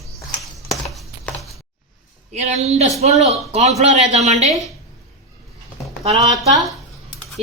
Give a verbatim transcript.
ఈ రెండు స్పూన్లు కార్న్ఫ్లవర్ వేద్దామండి. తర్వాత